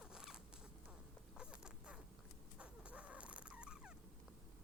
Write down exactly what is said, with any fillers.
(no speech)